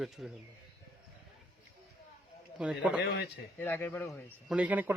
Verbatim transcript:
চুরি হলো? এর আগেও হয়েছে? এর আগের বারেও হয়েছে। মানে এখানে